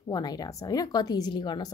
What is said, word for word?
बनाइरहेछ हैन, कति इजिली गर्न